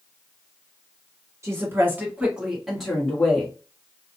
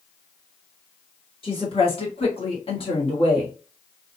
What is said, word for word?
She suppressed it quickly and turned away.